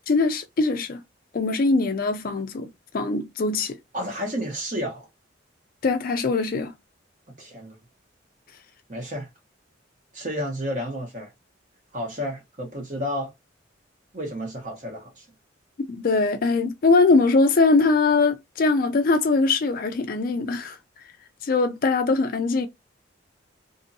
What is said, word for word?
现在是一直是我们是一年的房租房租期。哦，这还是你的室友？对啊，他还是我的室友。我天呐，没事儿，世界上只有两种事儿，好事儿和不知道为什么是好事儿的好事。对，哎，不管怎么说，虽然他这样了，但他作为一个室友还是挺安静的，就大家都很安静。